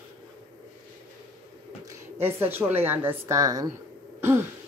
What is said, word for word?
is to truly understand